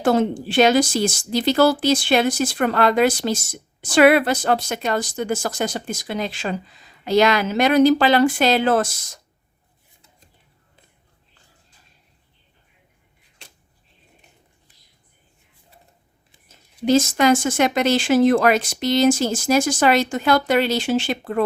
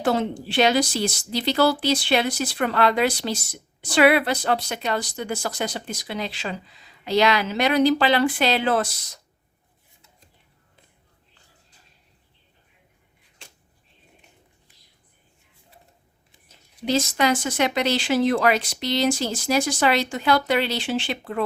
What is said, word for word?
Itong jealousies, difficulties, jealousies from others may serve as obstacles to the success of this connection. Ayan, meron din palang selos. Distance, the separation you are experiencing is necessary to help the relationship grow.